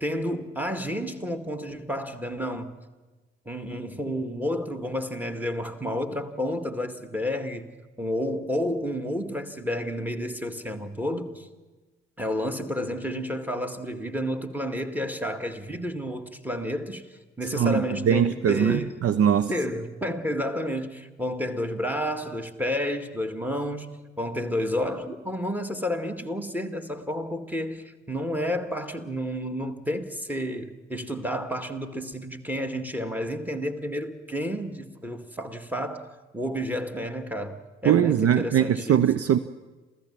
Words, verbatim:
tendo a gente como ponto de partida, não, um, um- um outro, vamos assim, né, dizer, uma, uma outra ponta do iceberg, um- ou, ou um outro iceberg no meio desse oceano todo. É o lance, por exemplo, que a gente vai falar sobre vida no outro planeta e achar que as vidas no outros planetas São necessariamente têm que idênticas, né? ter, As nossas. ter- exatamente, vão ter dois braços, dois pés, duas mãos, vão ter dois olhos. Não, não necessariamente vão ser dessa forma, porque não é parte, não, não tem que ser estudado partindo do princípio de quem a gente é, mas entender primeiro quem de, de fato o objeto é, né, cara? É Pois muito é, é é interessante sobre, isso. sobre